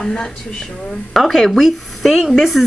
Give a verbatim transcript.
I'm not too sure. Okay, we think this is